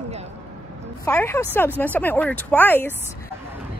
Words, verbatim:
Firehouse Subs messed up my order twice.